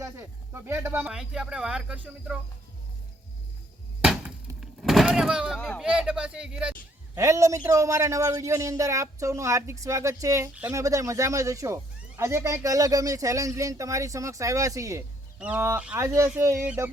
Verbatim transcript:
છે તો બે ડબ્બામાં અહીંથી આપણે વાર કરશું મિત્રો. અરે વાહ વાહ બે ડબ્બા છે ગિરાજ. હેલો મિત્રો, અમારા નવા વિડીયોની અંદર આપ સૌનું હાર્દિક સ્વાગત છે. તમે બધા મજામાં જ હશો. આજે કંઈક અલગ અમે ચેલેન્જ લઈને તમારી સમક્ષ આવ્યા છીએ. આજે છે એ ડબ્બો